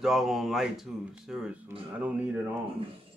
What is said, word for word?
Doggone light too, seriously. I don't need it on.